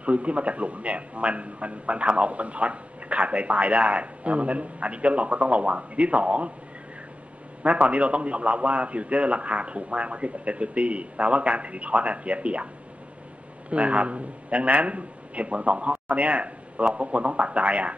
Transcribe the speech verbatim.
ฟืนที่มาจากหลุมเนี่ยมันมันมันทำเอาคนช็อตขาดใจตายได้เพราะฉะนั้นอันนี้ก็เราก็ต้องระวังอย่างที่สองณตอนนี้เราต้องยอมรับว่าฟิวเจอร์ราคาถูกมากเมื่อเทียบกับเซฟตี้แต่ว่าการถือช็อตเสียเปรียบนะครับดังนั้นเหตุผลสองข้อนี้เราก็ควรต้องตัดใจอ่ะ